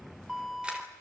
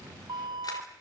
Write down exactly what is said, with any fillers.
(no speech)